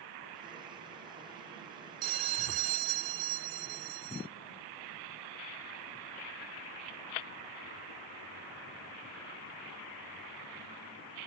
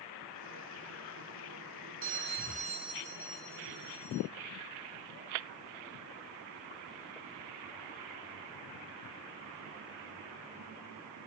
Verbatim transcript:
(no speech)